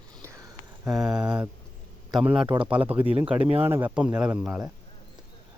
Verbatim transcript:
தமிழ்நாட்டோட பல பகுதியிலும் கடுமையான வெப்பம் நிலவனால